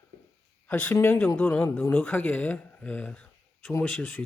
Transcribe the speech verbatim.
한 십 명 정도는 넉넉하게 주무실 수 있도록